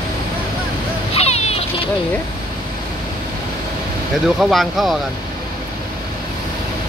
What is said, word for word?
เฮ้ยเดี๋ยวดูเขาวางท่อกัน